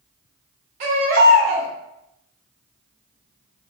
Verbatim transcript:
(no speech)